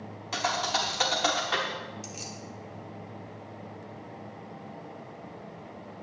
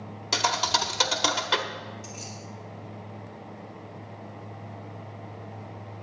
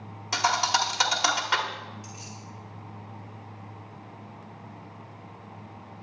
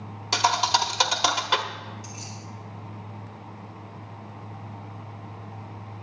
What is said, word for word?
(no speech)